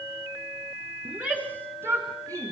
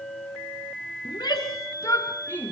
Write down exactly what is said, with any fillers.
Mister King.